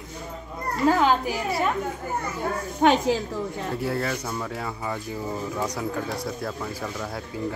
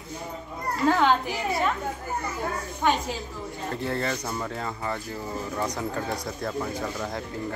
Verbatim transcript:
देखिए गैस हमारे यहाँ जो राशन कार्ड का सत्यापन चल रहा है।